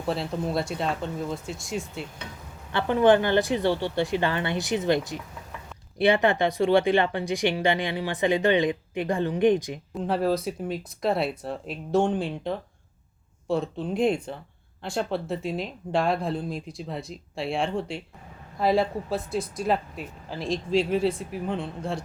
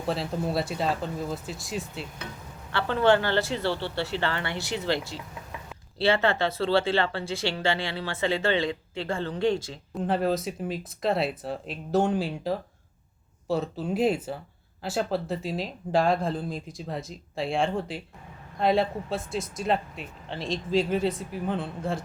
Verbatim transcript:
पर्यंत मुगाची डाळ पण व्यवस्थित शिजते. आपण वरणाला शिजवतो तशी डाळ नाही शिजवायची. यात आता सुरुवातीला आपण जे शेंगदाणे आणि मसाले दळलेत ते घालून घ्यायचे. पुन्हा व्यवस्थित मिक्स करायचं. एक दोन मिनटं परतून घ्यायचं. अशा पद्धतीने डाळ घालून मेथीची भाजी तयार होते. खायला खूपच टेस्टी लागते आणि एक वेगळी रेसिपी म्हणून घर